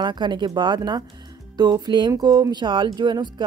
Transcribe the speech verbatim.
खाना खाने के बाद ना तो फ्लेम को मिसाल जो है ना उसका